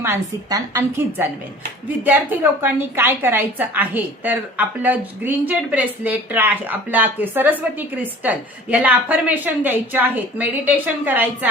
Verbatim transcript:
मानसिकता आणखीच जाणवेल. विद्यार्थी लोकांनी काय करायचं आहे तर आपलं ग्रीन जेड ब्रेसलेट, आपला सरस्वती क्रिस्टल याला अफर्मेशन द्यायचे आहेत, मेडिटेशन करायचं